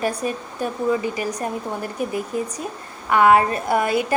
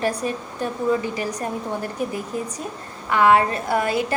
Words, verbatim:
এটা সেট পুরো ডিটেলসে আমি তোমাদেরকে দেখিয়েছি। আর এটা